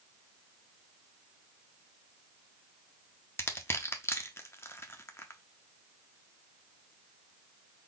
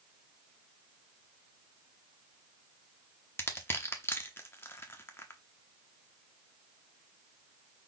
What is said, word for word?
(no speech)